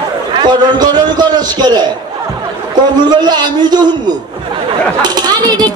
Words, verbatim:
করন করন করস করে কবুল বলে আমি তো শুনবো